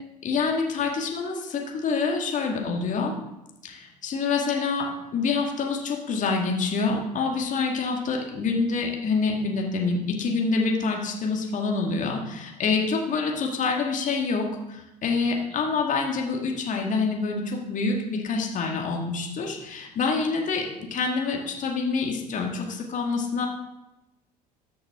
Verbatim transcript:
Yani, tartışmanın sıklığı şöyle oluyor. Şimdi mesela bir haftamız çok güzel geçiyor ama bir sonraki hafta günde, hani, günde demeyeyim, iki günde bir tartıştığımız falan oluyor. Eee, çok böyle tutarlı bir şey yok. Eee, ama bence bu üç ayda, hani, böyle çok büyük birkaç tane olmuştur. Ben yine de kendimi tutabilmeyi istiyorum. Çok sık olmasına